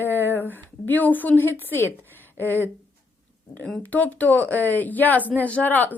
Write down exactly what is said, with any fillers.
біофунгіцид. Тобто я